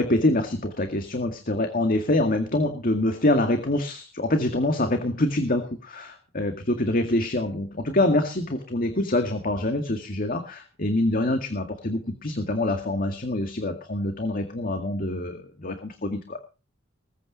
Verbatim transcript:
répéter «Merci pour ta question» et cetera. En effet, en même temps, de me faire la réponse en fait, j'ai tendance à répondre tout de suite d'un coup, heu, plutôt que de réfléchir donc en tout cas, merci pour ton écoute. C'est vrai que j'en parle jamais de ce sujet-là et mine de rien, tu m'as apporté beaucoup de pistes, notamment la formation et aussi, voilà, de prendre le temps de répondre avant de de répondre trop vite, quoi.